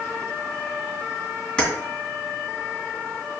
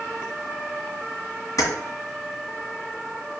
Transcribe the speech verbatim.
(no speech)